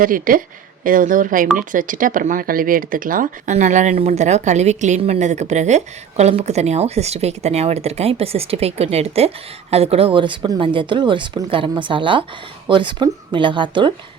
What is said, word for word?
சரிட்டு இதை வந்து ஒரு ஃபைவ் மினிட்ஸ் வச்சுட்டு அப்புறமா கழுவி எடுத்துக்கலாம். நல்லா ரெண்டு மூணு தடவை கழுவி க்ளீன் பண்ணதுக்கு பிறகு குழம்புக்கு தனியாகவும் சிக்ஸ்டி ஃபைவ்க்கு தனியாகவும் எடுத்திருக்கேன். இப்போ சிக்ஸ்டி ஃபைவ் கொஞ்சம் எடுத்து அது கூட ஒரு ஸ்பூன் மஞ்சள்தூள், ஒரு ஸ்பூன் கரம் மசாலா, ஒரு ஸ்பூன் மிளகாத்தூள்,